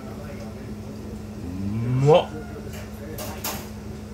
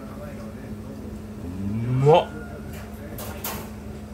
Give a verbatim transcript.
うまっ。